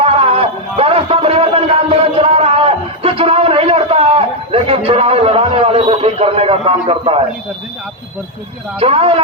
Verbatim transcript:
व्यवस्था परिवर्तन का आंदोलन चला रहा है जो चुनाव नहीं लड़ता है लेकिन चुनाव लड़ाने वाले को ठीक करने का काम करता है। चुनाव